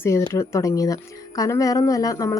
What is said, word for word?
ചെയ്തിട്ട് തുടങ്ങിയത്. കാരണം വേറൊന്നുമല്ല, നമ്മൾ